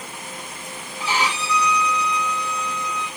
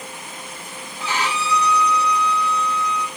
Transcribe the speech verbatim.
(no speech)